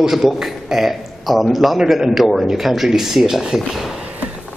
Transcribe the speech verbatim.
wrote a book uh, on Lonergan and Doran. You can't really see it, I think,